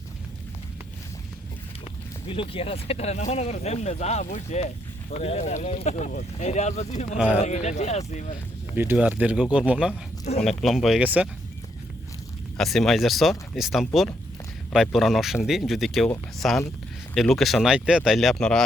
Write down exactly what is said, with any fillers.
বিলু কি আর আছে তারা না মনে করে এমনে যা বইছে এই রেল বাজি মনে লাগে এটা আছে মানে ভিডিও আর দীর্ঘ করব না অনেক লম্বা হয়ে গেছে হাসিম আইজার সর ইসলামপুর রায়পুরা নরসিংদী যদি কেউ চান এই লোকেশন আইতে তাইলে আপনারা